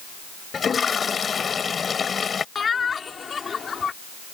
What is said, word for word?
(no speech)